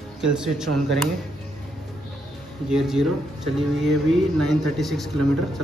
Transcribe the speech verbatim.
Kill switch on करेंगे, gear zero, चली हुई है अभी नाइन थर्टी सिक्स किलोमीटर।